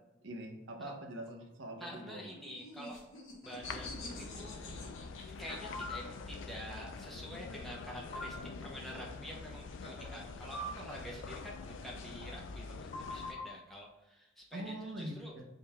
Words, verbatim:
Ini apa penjelasan soal karena ini kalau badan itu kayaknya tidak tidak sesuai dengan karakteristik permainan rugby yang memang unik. Kalau aku olahraga sendiri kan bukan di rugby, tapi sepeda. Kalau sepeda itu Oh, justru iya.